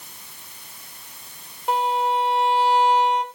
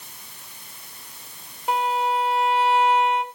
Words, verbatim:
(no speech)